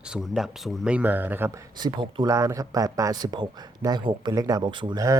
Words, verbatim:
ศูนย์ดับศูนย์ไม่มานะครับสิบหกตุลานะครับแปด แปด สิบหกได้หกเป็นเลขดับออกศูนย์ ห้า